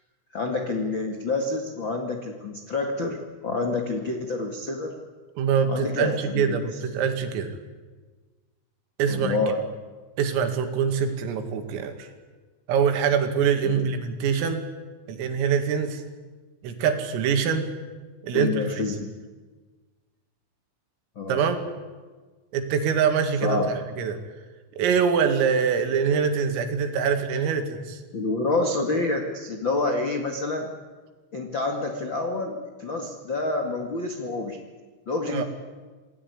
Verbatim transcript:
عندك الكلاسز وعندك الكونستراكتور وعندك الجيتر والسيلر. ما بتتقالش كده ما بتتقالش كده اسمع اسمع الفول كونسبت المفروض. يعني اول حاجه بتقول الامبلمنتيشن، الانهيرتنس، الكابسوليشن، الانترفيس. تمام انت كده ماشي كده صح كده. ايه هو الانهيرتنس؟ اكيد انت عارف الانهيرتنس، الوراثه ديت اللي هو ايه. مثلا انت عندك في الاول كلاس ده موجود اسمه اوبجكت. الاوبجكت